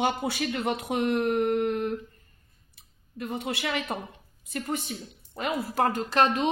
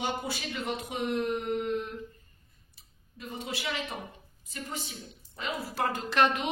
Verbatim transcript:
rapprocher de votre, de votre cher étendard. C'est possible. Ouais, on vous parle de cadeaux.